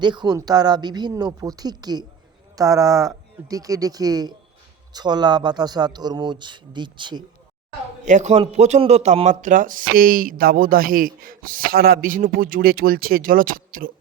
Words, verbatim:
দেখুন তারা বিভিন্ন পথিককে তারা ডেকে ডেকে ছলা, বাতাসা, তরমুজ দিচ্ছে। এখন প্রচণ্ড তাপমাত্রা, সেই দাবদাহে সারা বিষ্ণুপুর জুড়ে চলছে জলছত্র।